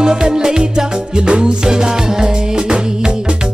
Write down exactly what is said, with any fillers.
sooner than later you lose your life.